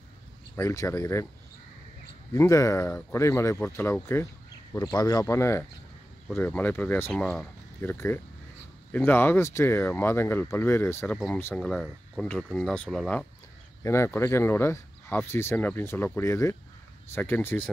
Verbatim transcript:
மகிழ்ச்சி அடைகிறேன். இந்த கொடைமலை பொறுத்தளவுக்கு ஒரு பாதுகாப்பான ஒரு மலை பிரதேசமாக இருக்குது. இந்த ஆகஸ்ட் மாதங்கள் பல்வேறு சிறப்பு அம்சங்களை கொண்டிருக்குன்னு தான் சொல்லலாம். ஏன்னா கொடைக்கானலோட ஹாஃப் சீசன் அப்படின்னு சொல்லக்கூடியது செகண்ட் சீசன்